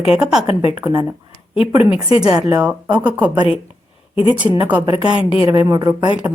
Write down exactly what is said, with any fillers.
కేక పక్కన పెట్టుకున్నాను. ఇప్పుడు మిక్సీ జార్లో ఒక కొబ్బరి, ఇది చిన్న కొబ్బరికాయ అండి, ఇరవై మూడు రూపాయలు